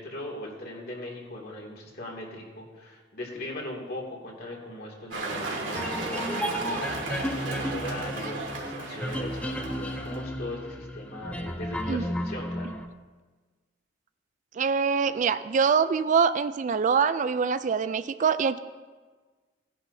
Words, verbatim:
metro o el tren de México, bueno, hay un sistema métrico. Descríbemelo un poco, cuéntame cómo es pues, la, la, la, la, cómo es todo este sistema de representación, claro. Eh, mira, yo vivo en Sinaloa, no vivo en la Ciudad de México, y aquí